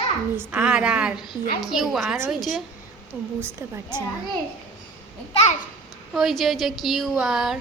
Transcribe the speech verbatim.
আর আর Q R ওই যে ও বুঝতে পারছে না ওই যে ওই যে কিউ আর